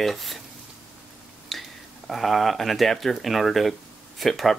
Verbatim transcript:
with uh, an adapter in order to fit properly.